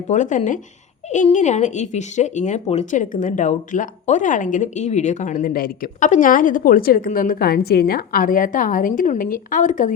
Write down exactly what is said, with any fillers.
അതുപോലെ തന്നെ എങ്ങനെയാണ് ഈ ഫിഷ് ഇങ്ങനെ പൊളിച്ചെടുക്കുന്നത് ഡൗട്ടുള്ള ഒരാളെങ്കിലും ഈ വീഡിയോ കാണുന്നുണ്ടായിരിക്കും. അപ്പോൾ ഞാനിത് പൊളിച്ചെടുക്കുന്നതെന്ന് കാണിച്ചു കഴിഞ്ഞാൽ അറിയാത്ത ആരെങ്കിലും ഉണ്ടെങ്കിൽ അവർക്കത്